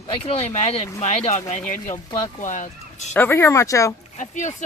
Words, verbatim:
I can only imagine if my dog went here, it'd go buck wild. Over here, Macho. I feel so